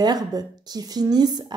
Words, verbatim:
verbes qui finissent